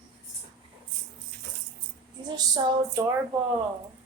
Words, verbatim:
These are so adorable.